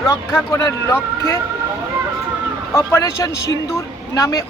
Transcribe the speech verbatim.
রক্ষা করার লক্ষ্যে অপারেশন সিন্দুর নামে